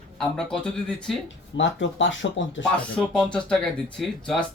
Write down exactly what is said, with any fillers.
আমরা কত দিয়ে দিচ্ছি? মাত্র পাঁচশো পঞ্চাশ টাকায় দিচ্ছি। জাস্ট